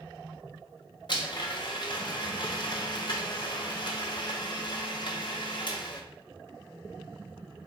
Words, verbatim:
(no speech)